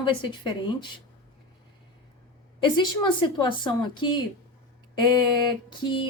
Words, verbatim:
vai ser diferente. Existe uma situação aqui é, que